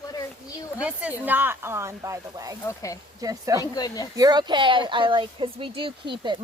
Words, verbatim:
What are you up This to? is not on, by the way. Okay. Just so. Thank goodness. You're okay. I, I like, because we do keep it